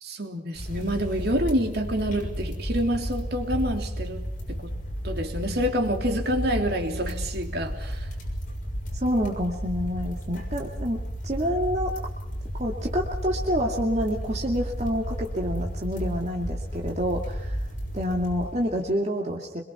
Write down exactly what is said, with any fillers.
そうですね。ま、でも夜に痛くなるって、ひ昼間相当我慢してるってことですよね。それかもう気づかないぐらい忙しいか。そうなのかもしれないですね。たでも自分のこう自覚としてはそんなに腰に負担をかけてるようなつもりはないんですけれど、で、あの、何か重労働して